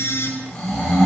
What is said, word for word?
(no speech)